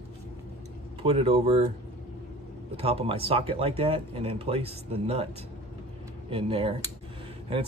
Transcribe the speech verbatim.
put it over the top of my socket like that, and then place the nut in there. And it's